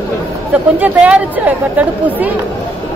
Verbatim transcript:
கொஞ்சம் தயாரிச்ச தடுப்பூசி